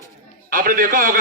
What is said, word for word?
आपने देखा होगा